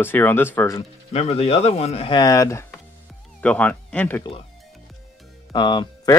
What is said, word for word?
here on this version. Remember, the other one had Gohan and Piccolo. Um, very